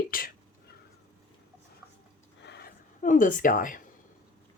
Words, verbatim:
on this guy.